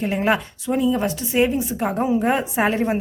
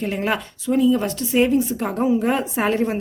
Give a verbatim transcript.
இல்லைங்களா? ஸோ நீங்கள் ஃபஸ்ட்டு சேவிங்ஸுக்காக உங்கள் சேலரி வந்து